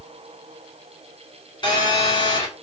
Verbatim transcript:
(no speech)